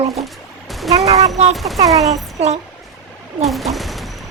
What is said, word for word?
ধন্যবাদ গাইস, তো চলো লেটস প্লে লেটস গো।